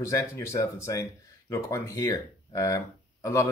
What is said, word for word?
presenting yourself and saying, look, I'm here. Um, a lot of